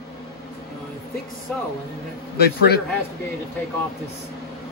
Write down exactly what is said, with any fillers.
Uh, I think so. I mean, the they printed has to be able to take off this